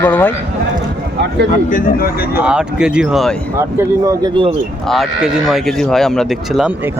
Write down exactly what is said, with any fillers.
বড় ভাই আট কেজি আট কেজি হয় আট কেজি নয় কেজি হবে আট কেজি নয় কেজি হয় আমরা দেখছিলাম।